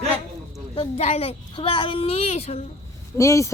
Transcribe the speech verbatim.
তো যাই নাই, তবে আমি নিয়েই শুনবো। নিয়েই